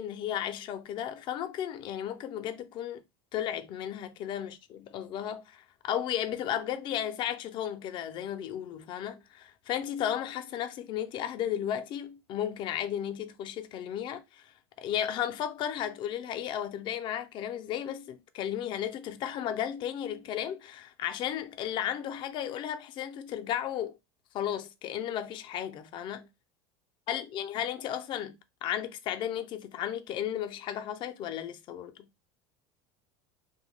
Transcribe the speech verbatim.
إن هي عِشرة وكده، فممكن يعني ممكن بجد تكون طلعت منها كده مش مش قصدها، أو يعني بتبقى بجد يعني ساعة شيطان كده زي ما بيقولوا، فاهمة؟ فانتي طالما حاسة نفسك ان انتي اهدى دلوقتي، ممكن عادي ان انتي تخشي تكلميها. يعني هنفكر هتقولي لها ايه او هتبداي معاها الكلام ازاي، بس تكلميها ان انتوا تفتحوا مجال تاني للكلام، عشان اللي عنده حاجة يقولها، بحيث ان انتوا ترجعوا خلاص كأن مفيش حاجة، فاهمة؟ هل يعني هل انتي اصلا عندك استعداد ان انتي تتعاملي كأن مفيش حاجة حصلت، ولا لسه برضه؟